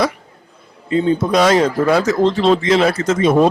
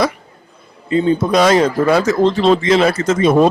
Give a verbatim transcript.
i mi pagāja. Durante o ultimo dia na kita tinha